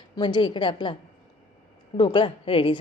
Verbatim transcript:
म्हणजे इकडे आपला ढोकळा रेडी झाला.